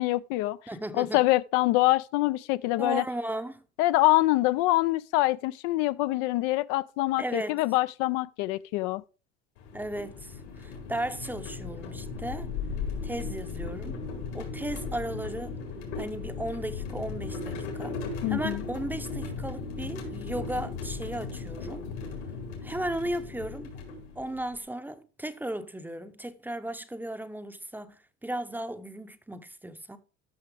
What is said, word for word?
yapıyor. O sebepten doğaçlama bir şekilde böyle Sorma. evet, anında bu an müsaitim, şimdi yapabilirim diyerek atlamak gerekiyor Evet. ve başlamak gerekiyor. Evet. Ders çalışıyorum işte. Tez yazıyorum. O tez araları hani bir on dakika, on beş dakika. Hı Hemen hı. on beş dakikalık bir yoga şeyi açıyorum. Hemen onu yapıyorum. Ondan sonra tekrar oturuyorum. Tekrar başka bir aram olursa, biraz daha uzun tutmak istiyorsam